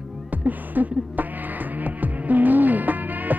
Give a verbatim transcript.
嗯。